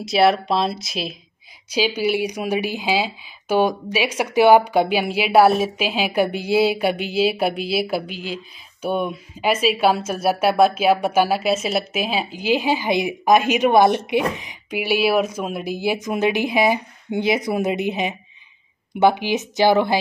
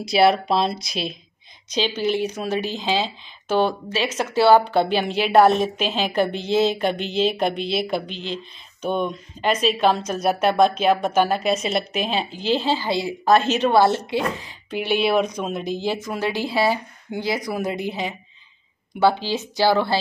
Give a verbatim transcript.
चार पाँच छः छः पीली चुंदड़ी हैं। तो देख सकते हो आप, कभी हम ये डाल लेते हैं, कभी ये कभी ये कभी ये कभी ये, तो ऐसे ही काम चल जाता है। बाकी आप बताना कैसे लगते हैं। ये हैं अहिरवाल के पीली और चुंदड़ी, ये चुंदड़ी है, ये चुंदड़ी है, बाकी ये चारों हैं।